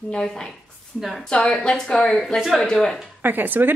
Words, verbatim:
No thanks. No. So let's go, let's do go it. do it. Okay, so we're gonna